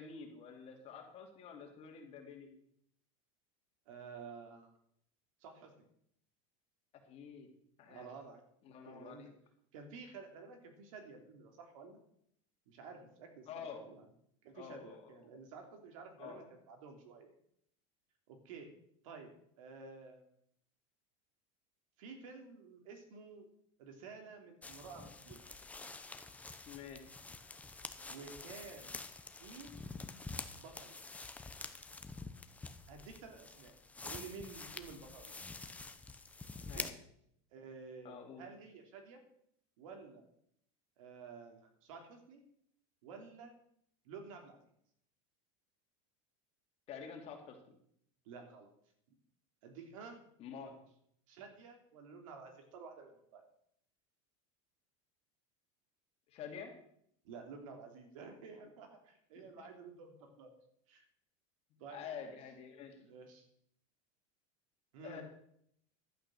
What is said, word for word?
مين، ولا سعاد حسني ولا سهير البابلي؟ آه سعاد حسني. اكيد على عاش. وضعك، الله ينور عليك. كان في خل- خلي بالك كان في شاديه الفيلم ده صح ولا؟ مش عارف، مش متاكد الصراحه اه والله. كان في اه شاديه كان، اه لان سعاد حسني مش عارف غالبا اه كانت بعدهم شويه يعني. اوكي. طيب آه في فيلم اسمه رساله من امراه مسجونه، ماشي. وكان في بطل. هديك ثلاث اسماء، قول لي مين فيهم البطل. ماشي. آه اقول. هل هي شاديه، ولا آه سعاد حسني، ولا لبنى عبد العزيز؟ تقريبا سعاد حسني. لا غلط. اديك ها، ما شاديه ولا لبنى عبد العزيز، اختار واحده منهم طيب. شادية. لا لبنى عبد العزيز. هي الوحيده اللي انت ما اخترتهاش. طيب عادي ماشي عادي ماشي. ماشي. امم